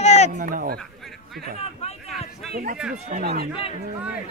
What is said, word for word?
Na, na, auf. Super.